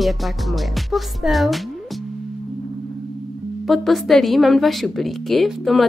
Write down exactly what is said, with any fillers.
je pak moje postel. Pod postelí mám dva šuplíky, v tomhle